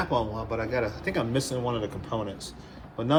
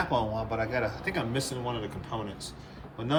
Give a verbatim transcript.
on one, but I gotta, I think I'm missing one of the components. But none